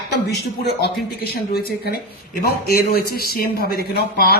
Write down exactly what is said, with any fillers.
একদম বিষ্ণুপুরের অথেন্টিকেশন রয়েছে এখানে এবং এ রয়েছে সেম ভাবে দেখে নাও পান